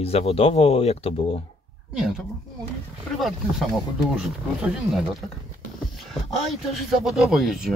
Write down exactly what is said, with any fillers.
Zawodowo jak to było? Nie, to był mój prywatny samochód do użytku codziennego, tak? A i też zawodowo jeździłem.